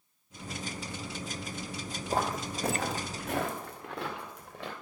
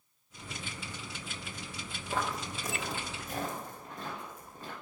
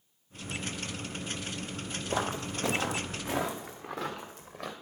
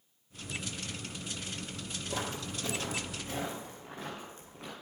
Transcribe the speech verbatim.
(no speech)